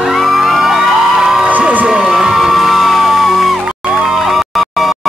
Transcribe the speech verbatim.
谢谢。